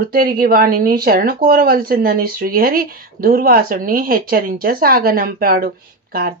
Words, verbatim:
తిరిగి వాణిని శరణు కోరవలసిందని శ్రీహరి దూర్వాసుని హెచ్చరించసాగనంపాడు. కార్తీక